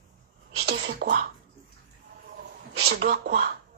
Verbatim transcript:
Je t'ai fait quoi? Je te dois quoi?